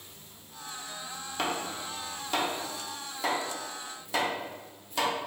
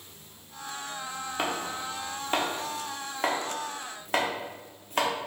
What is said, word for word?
(no speech)